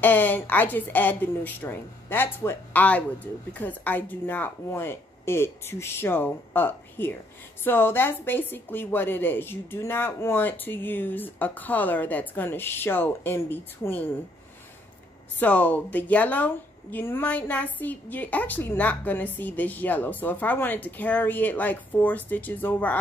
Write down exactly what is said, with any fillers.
and I just add the new string. That's what I would do, because I do not want it to show up here. So that's basically what it is. You do not want to use a color that's going to show in between. So the yellow, you might not see, you're actually not going to see this yellow. So if I wanted to carry it like four stitches over,